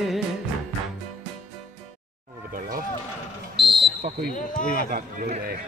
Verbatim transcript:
Fuck, we, we had that blue there.